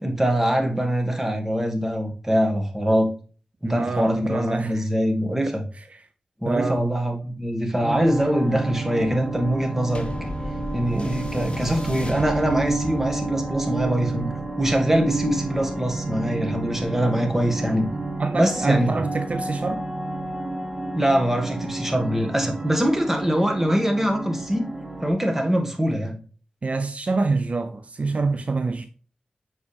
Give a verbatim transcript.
انت عارف بقى ان انا داخل على جواز بقى وبتاع وحوارات. انت عارف اه حوارات الجواز ده اه عامله ازاي، مقرفه. مقرفه اه والله حوارات الجواز دي. فعايز ازود الدخل شويه كده، انت من وجهه نظرك يعني ك- كسوفت وير. انا انا معايا سي ومعايا سي بلس بلس ومعايا بايثون، وشغال بالسي والسي بلس بلس معايا الحمد لله، شغاله معايا كويس يعني. عندك بس آه، يعني بتعرف تكتب سي شارب؟ لا ما بعرفش اكتب سي شارب للاسف، بس ممكن أتع... لو لو هي ليها علاقه بالسي فممكن اتعلمها بسهوله يعني. هي شبه الجافا، سي شارب شبه الجافا.